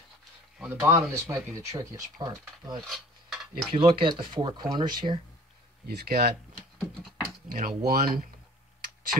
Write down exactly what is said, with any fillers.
On the bottom, this might be the trickiest part, but if you look at the four corners here, you've got, you know, one,